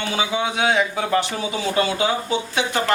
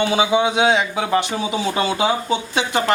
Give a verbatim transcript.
মনে করা যায় একবারে বাঁশের মতো মোটা মোটা প্রত্যেকটা